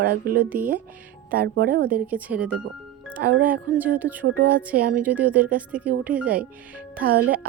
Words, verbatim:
বড়াগুলো দিয়ে তারপরে ওদেরকে ছেড়ে দেব। আর ওরা এখন যেহেতু ছোট আছে, আমি যদি ওদের কাছ থেকে উঠে যাই তাহলে